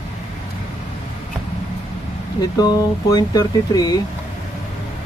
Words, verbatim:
Itong point thirty-three